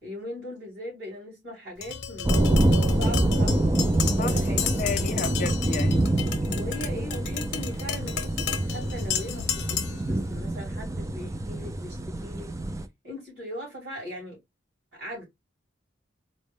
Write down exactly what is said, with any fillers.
اليومين دول بالذات بقينا نسمع حاجات صعب صعب. صح، هي كفاية ليها بجد يعني. وهي ايه، وتحس ان فعلا القصص حتى لو هي ما بتخصكيش، بس مثلا حد بيحكي لك بيشتكي لك، انت بتبقي واقفه فع- يعني عجز.